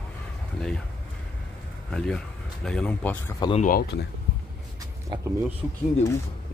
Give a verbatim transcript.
Olha aí, ó. Ali, ó. Daí eu não posso ficar falando alto, né? Ah, tomei um suquinho de uva.